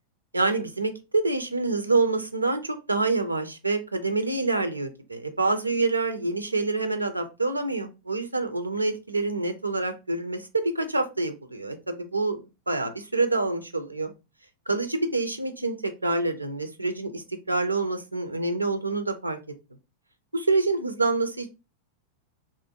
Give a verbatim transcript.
Yani bizim ekipte değişimin hızlı olmasından çok daha yavaş ve kademeli ilerliyor gibi. E bazı üyeler yeni şeylere hemen adapte olamıyor. O yüzden olumlu etkilerin net olarak görülmesi de birkaç haftayı buluyor. E tabii bu bayağı bir süre de almış oluyor. Kalıcı bir değişim için tekrarların ve sürecin istikrarlı olmasının önemli olduğunu da fark ettim. Bu sürecin hızlanması